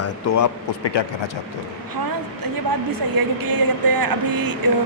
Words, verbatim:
तो आप उस पर क्या कहना चाहते हो? हाँ, ये बात भी सही है क्योंकि ये कहते हैं अभी